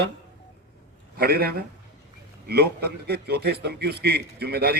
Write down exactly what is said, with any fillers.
खड़े रहना। लोकतंत्र के चौथे स्तंभ की उसकी जिम्मेदारी